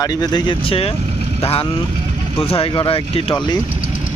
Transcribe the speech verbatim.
গাড়ি বেঁধে গেছে ধান বোঝাই করা একটি টলি।